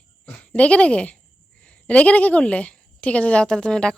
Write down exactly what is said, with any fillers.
রেখে রেখে রেখে রেখে করলে ঠিক আছে, যাও তাহলে তুমি ডাকো।